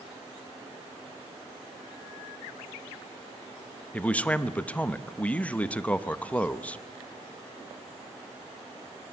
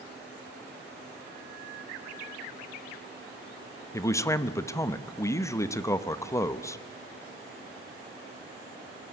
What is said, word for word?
If we swam the Potomac, we usually took off our clothes.